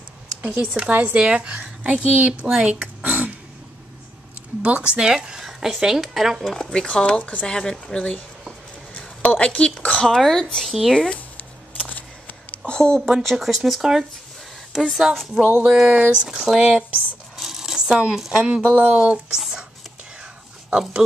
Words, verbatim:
I keep supplies there. I keep, like, books there, I think. I don't recall because I haven't really... Oh, I keep cards here. A whole bunch of Christmas cards and stuff. Rollers, clips, some envelopes, a blue